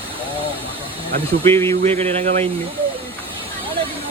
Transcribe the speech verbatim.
අපි සුපේ view එකකට එන ගම ඉන්නේ.